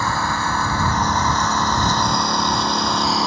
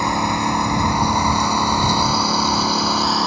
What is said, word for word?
(no speech)